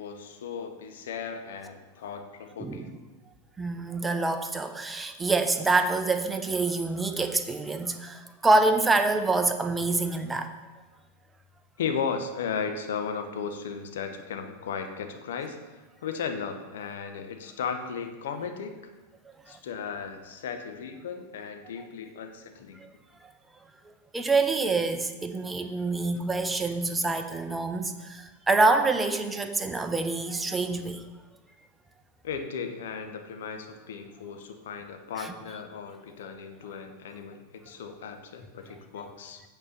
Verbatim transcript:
was so bizarre and thought provoking. Mm, The Lobster. Yes, that was definitely a unique experience. Colin Farrell was amazing in that. He was. Uh, it's uh, one of those films that you cannot quite categorize, which I love. And it's starkly comedic, st- uh, satirical, and deeply unsettling. It really is. It made me question societal norms around relationships in a very strange way. It did, and the premise of being forced to find a partner or be turned into an animal, it's so absurd, but it works.